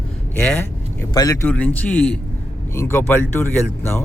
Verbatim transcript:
ఏ పల్లెటూరు నుంచి ఇంకో పల్లెటూరుకి వెళ్తున్నాం.